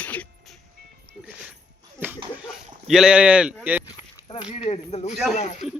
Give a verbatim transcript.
ஏல ஏல ஏல வீடியோ இந்த லூசா